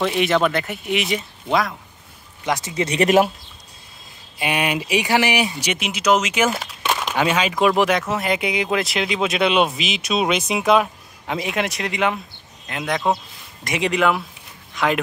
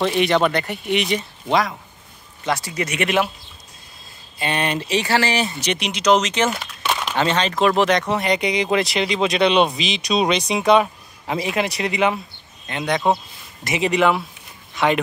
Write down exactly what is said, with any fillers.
এই যে আবার দেখাই, এই যে ওয়াও প্লাস্টিক দিয়ে ঢেকে দিলাম। অ্যান্ড এইখানে যে তিনটি টয় উইকেল আমি হাইড করব, দেখো এক এক করে ছেড়ে দিব, যেটা হলো ভি টু রেসিং কার আমি এখানে ছেড়ে দিলাম। অ্যান্ড দেখো ঢেকে দিলাম, হাইড